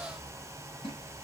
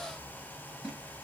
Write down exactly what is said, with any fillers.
(no speech)